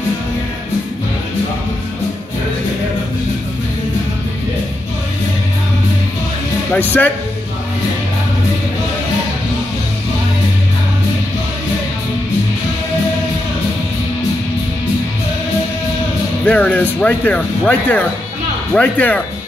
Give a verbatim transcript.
Nice set. There it is, right there, right there, right there.